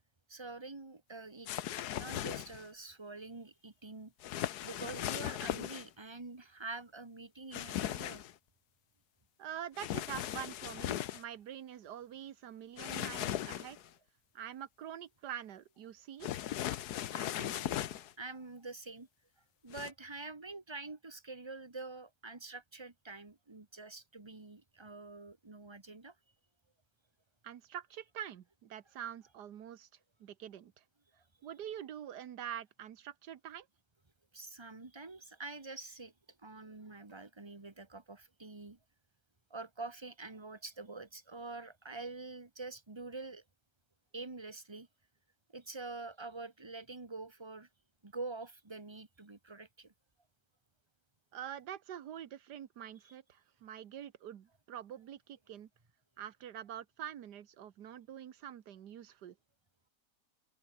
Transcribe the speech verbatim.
Serving uh, it, not just uh, swallowing it in because you are hungry and have a meeting in an hour. Uh, that's a tough one for me. My brain is always a million miles ahead. I'm a chronic planner, you see. I'm the same. But I have been trying to schedule the unstructured time just to be uh, no agenda. Unstructured time. That sounds almost decadent. What do you do in that unstructured time? Sometimes I just sit on my balcony with a cup of tea or coffee and watch the birds, or I'll just doodle aimlessly. It's uh, about letting go for go off the need to be productive. Uh, that's a whole different mindset. My guilt would probably kick in after about five minutes of not doing something useful.